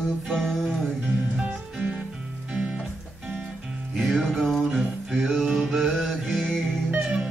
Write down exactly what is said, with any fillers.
You're gonna feel the heat.